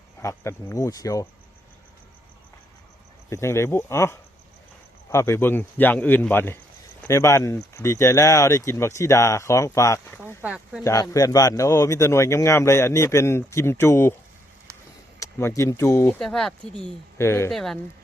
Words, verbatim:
หักกันงูเขียวเป็นยังไงบุอ๋อพาไปเบิ่งอย่างอื่นบ้านนี่ในบ้านดีใจแล้วได้กินบักชีดาของฝากจากเพื่อนบ้านโอ้มีตัวหน่วยงามๆเลยอันนี้เป็นกิมจูมากิมจูมิตรภาพที่ดีเออไต้หวัน